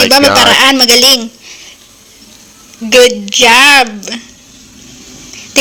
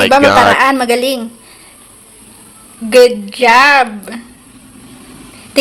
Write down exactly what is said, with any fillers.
Diba magparaan, magaling. Good job.